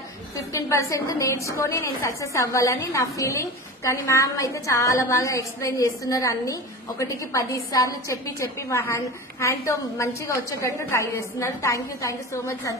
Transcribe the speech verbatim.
Fifteen percent నేర్చుకొని నేను success అవ్వాలని నా ఫీలింగ్. కానీ మ్యామ్ అయితే చాలా బాగా ఎక్స్ప్లెయిన్ చేస్తున్నారు. అన్ని ఒకటికి పది సార్లు చెప్పి చెప్పి మా హ్యాండ్ హ్యాండ్ తో మంచిగా వచ్చేటట్టు ట్రై చేస్తున్నారు. Thank you thank you so much.